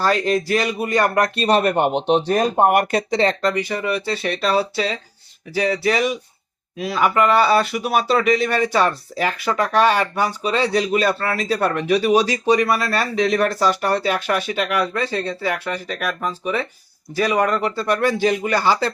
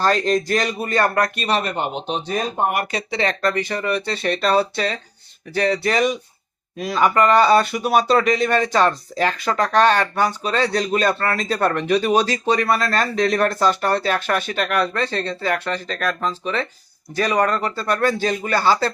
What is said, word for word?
ভাই এই জেলগুলি আমরা কিভাবে পাবো? তো জেল পাওয়ার ক্ষেত্রে একটা বিষয় রয়েছে, সেটা হচ্ছে যে জেল আপনারা শুধুমাত্র ডেলিভারি চার্জ একশো টাকা অ্যাডভান্স করে জেলগুলি আপনারা নিতে পারবেন। যদি অধিক পরিমাণে নেন ডেলিভারি চার্জটা হয়তো একশো আশি টাকা আসবে, সেই ক্ষেত্রে একশো আশি টাকা অ্যাডভান্স করে জেল অর্ডার করতে পারবেন। জেলগুলি হাতে